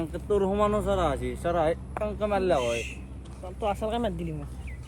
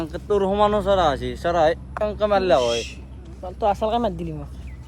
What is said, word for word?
তোর হোমানো সারা আছি সারা কামারলা হয় তো আসল কামার দিলি মা